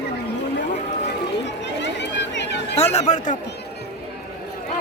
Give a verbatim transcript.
ਆ ਲੈ ਫੜ ਕੱਪ